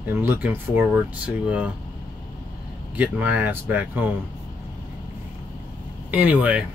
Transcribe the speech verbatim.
am looking forward to uh, getting my ass back home. Anyway,